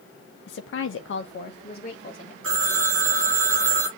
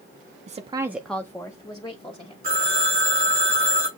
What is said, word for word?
The surprise it called forth was grateful to him.